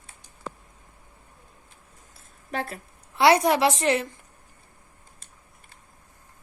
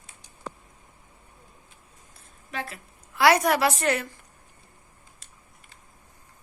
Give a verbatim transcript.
Bakın. Haydi başlayalım.